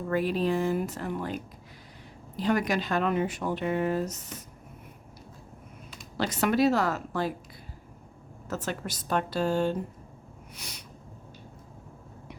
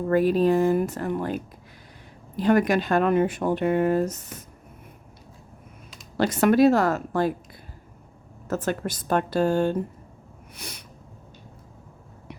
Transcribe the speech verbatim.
radiant and like you have a good head on your shoulders. Like somebody that like that's like respected.